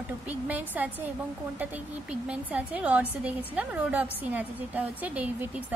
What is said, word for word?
pigments আছে এবং কোনটাতে কি পিগমেন্টস আছে, রডস দেখেছিলাম, রোড অফ সিন আছে যেটা হচ্ছে ডেরিভেটিভস